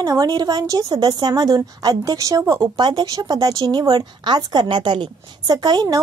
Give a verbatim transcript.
नवनिर्वाचित सदस्यांमधून अध्यक्ष व उपाध्यक्ष पदाची निवड आज करण्यात आली। सकाळी नऊ